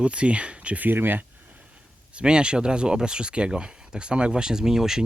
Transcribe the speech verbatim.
instytucji czy firmie, zmienia się od razu obraz wszystkiego. Tak samo jak właśnie zmieniło się